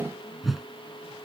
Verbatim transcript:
(no speech)